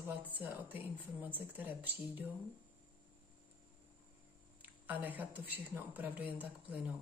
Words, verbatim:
se o ty informace, které přijdou, a nechat to všechno opravdu jen tak plynout.